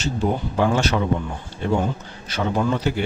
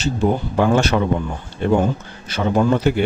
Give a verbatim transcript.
শিখব বাংলা স্বরবর্ণ এবং স্বরবর্ণ থেকে